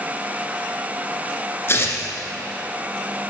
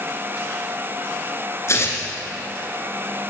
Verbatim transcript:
(no speech)